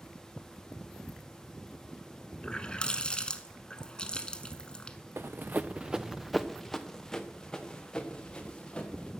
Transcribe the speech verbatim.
(no speech)